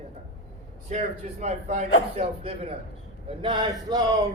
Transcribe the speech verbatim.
Sheriff just might find himself living a, a nice long